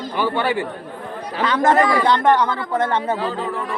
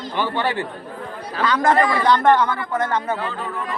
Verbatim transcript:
আমাকে পড়াইবেন আমরা আমরা আমাকে পড়াইলে আমরা বলবো